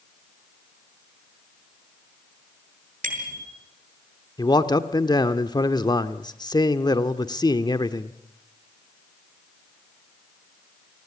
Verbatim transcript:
He walked up and down in front of his lines, saying little but seeing everything.